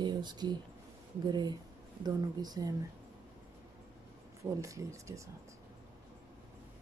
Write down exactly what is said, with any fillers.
ये उसकी ग्रे दोनों की सेम है फुल स्लीव्स के साथ।